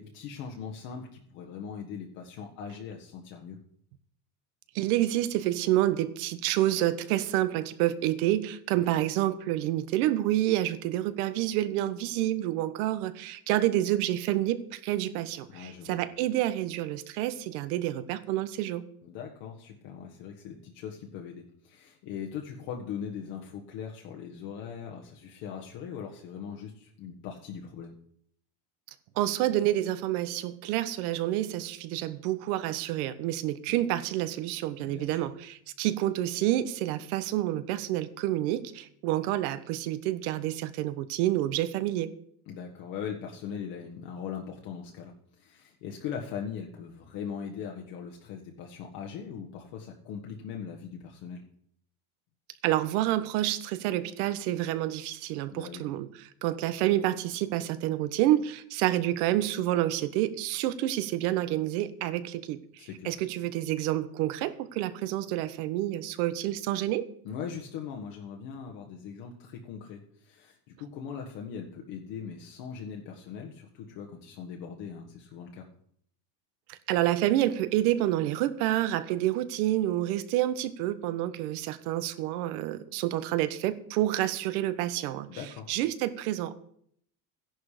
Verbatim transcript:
Des petits changements simples qui pourraient vraiment aider les patients âgés à se sentir mieux. Il existe effectivement des petites choses très simples hein, qui peuvent aider, comme par exemple limiter le bruit, ajouter des repères visuels bien visibles ou encore euh, garder des objets familiers près du patient. Ah, je Ça va vois. aider à réduire le stress et garder des repères pendant le séjour. D'accord, super. Ouais, c'est vrai que c'est des petites choses qui peuvent aider. Et toi, tu crois que donner des infos claires sur les horaires, ça suffit à rassurer ou alors c'est vraiment juste une partie du problème? En soi, donner des informations claires sur la journée, ça suffit déjà beaucoup à rassurer, hein, mais ce n'est qu'une partie de la solution, bien Bien sûr. évidemment. Ce qui compte aussi, c'est la façon dont le personnel communique ou encore la possibilité de garder certaines routines ou objets familiers. D'accord. Ouais, ouais, le personnel, il a une- un rôle important dans ce cas-là. Et est-ce que la famille, elle peut vraiment aider à réduire le stress des patients âgés ou parfois ça complique même la vie du personnel? Alors, voir un proche stressé à l'hôpital, c'est vraiment difficile hein, Bah pour tout oui. le monde. Quand la famille participe à certaines routines, ça réduit quand même souvent l'anxiété, surtout si c'est bien organisé avec l'équipe. C'est Est-ce clair. que tu veux des exemples concrets pour que la présence de la famille soit utile sans gêner? Ouais, justement, moi j'aimerais bien avoir des exemples très concrets. Du coup, comment la famille, elle peut aider, mais sans gêner le personnel, surtout, tu vois, quand ils sont débordés, hein, c'est souvent le cas. Alors la famille, elle peut aider pendant les repas, rappeler des routines ou rester un petit peu pendant que certains soins euh, sont en train d'être faits pour rassurer le patient, hein. D'accord. Juste être présent